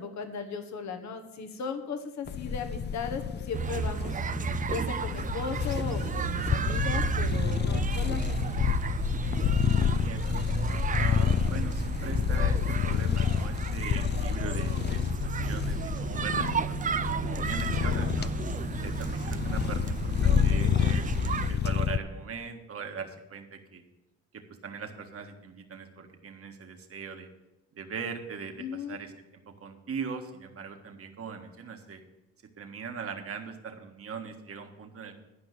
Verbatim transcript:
Tampoco andar yo sola, ¿no? Si son cosas así de amistades, pues siempre vamos, ya sea con mi esposo o con mis amigas, pero no sola. Uh, bueno, siempre está este problema, ¿no? Este equilibrio de, de situaciones y bueno, como bien mencionas, ¿no? Eh, también creo que una parte importante es, es valorar el momento, de darse cuenta que, que pues también las personas que te invitan es porque tienen ese deseo de de verte, de, de pasar ese tiempo contigo. Sin embargo, también, como me mencionas, se, se terminan alargando estas reuniones, llega un punto en el